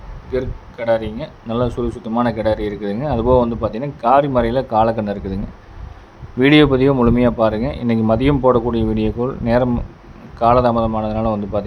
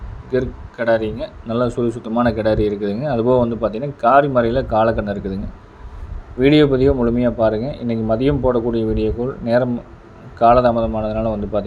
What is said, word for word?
கிர் கிடாரிங்க, நல்ல சுழி சுத்தமான கிடாரி இருக்குதுங்க. அதுபோக வந்து பார்த்திங்கன்னா காரிமறையில் காலக்கண்ணு இருக்குதுங்க. வீடியோ பதிவை முழுமையாக பாருங்கள். இன்றைக்கி மதியம் போடக்கூடிய வீடியோக்குள் நேரம் காலதாமதமானதுனால வந்து பார்த்திங்கன்னா